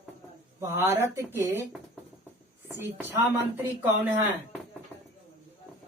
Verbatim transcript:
भारत के शिक्षा मंत्री कौन है?